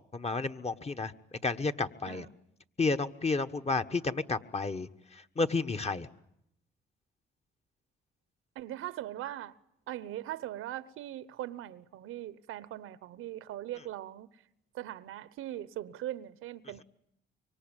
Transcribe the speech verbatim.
ประมาณว่าในมุมมองพี่นะในการที่จะกลับไปอะพี่จะต้องพี่จะต้องพูดว่าพี่จะไม่กลับไปเมื่อพี่มีใครอะอันนี้ถ้าสมมติว่าเอาอย่างนี้ถ้าสมมติว่าพี่คนใหม่ของพี่แฟนคนใหม่ของพี่เขาเรียกร้องสถานะที่สูงขึ้นอย่างเช่นเป็น